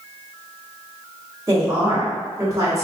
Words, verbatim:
They are, replied